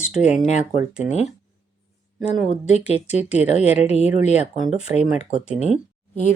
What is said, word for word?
ಅಷ್ಟು ಎಣ್ಣೆ ಹಾಕ್ಕೊಳ್ತೀನಿ. ನಾನು ಉದ್ದಕ್ಕೆ ಹೆಚ್ಚಿಟ್ಟಿರೋ ಎರಡು ಈರುಳ್ಳಿ ಹಾಕ್ಕೊಂಡು ಫ್ರೈ ಮಾಡ್ಕೊತೀನಿ.